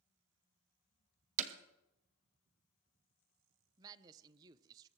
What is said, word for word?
Madness in youth is